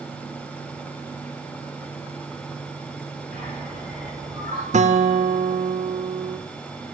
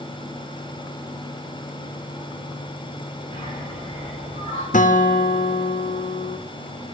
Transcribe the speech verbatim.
(no speech)